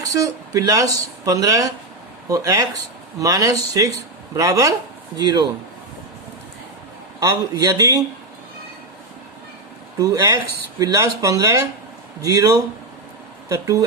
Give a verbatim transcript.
X plus पंद्रह और x minus six बराबर जीरो। अब यदि टू एक्स प्लस पंद्रह जीरो तो टू